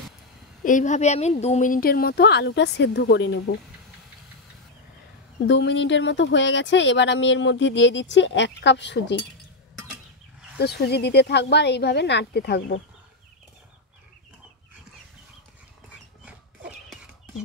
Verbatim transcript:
এইভাবে আমি দু মিনিটের মতো আলুটা সেদ্ধ করে নেব। দু মিনিটের মতো হয়ে গেছে। এবার আমি এর মধ্যে দিয়ে দিচ্ছি এক কাপ সুজি। তো সুজি দিতে থাকবো আর এইভাবে নাড়তে থাকবো।